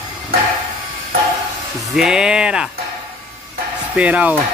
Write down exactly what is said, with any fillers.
Zera. Esperar, ó.